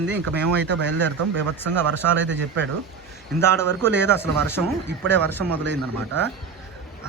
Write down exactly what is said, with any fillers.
ఇంకా మేము అయితే బయలుదేరుతాం. బీభత్సంగా వర్షాలు అయితే చెప్పాడు. ఇంత ఆడ వరకు లేదు అసలు వర్షం, ఇప్పుడే వర్షం మొదలైందనమాట.